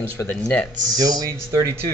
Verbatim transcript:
for the Nets. Dillweeds thirty-two.